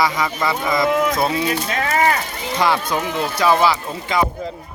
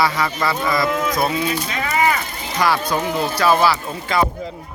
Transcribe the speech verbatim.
หากวัดสงฆ์ธาตุสงฆ์ดูเจ้าวาดองค์เก่าเพิ่น